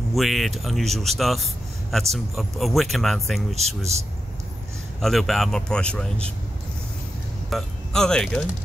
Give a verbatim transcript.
weird, unusual stuff. Had some a, a Wicker Man thing, which was a little bit out of my price range. But oh, there you go.